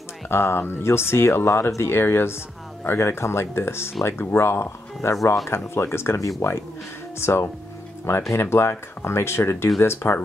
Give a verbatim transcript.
um, you'll see a lot of the areas are gonna come like this, like raw. That raw kind of look is gonna be white. So when I paint it black, I'll make sure to do this part